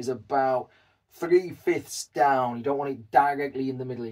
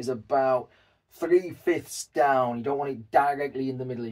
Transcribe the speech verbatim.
is about three fifths down. You don't want it directly in the middle.